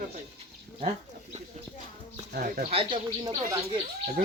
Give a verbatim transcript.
হ্যাঁ হ্যাঁ, বুঝি না তো